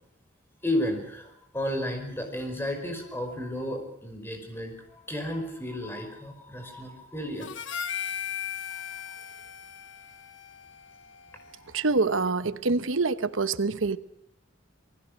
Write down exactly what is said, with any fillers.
Even online, the anxieties of low engagement can feel like a personal failure. True, uh, it can feel like a personal failure.